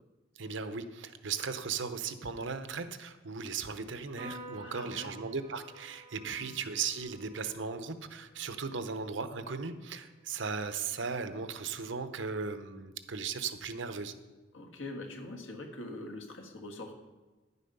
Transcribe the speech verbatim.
Eh bien oui, le stress ressort aussi pendant la traite ou les soins vétérinaires ou encore les changements de parc. Et puis tu as aussi les déplacements en groupe, surtout dans un endroit inconnu. Ça, ça, elle montre souvent que, que les chefs sont plus nerveuses. OK, bah, tu vois, c'est vrai que le stress ressort